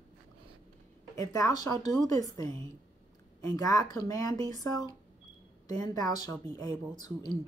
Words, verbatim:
If thou shalt do this thing, and God command thee so, then thou shalt be able to endure.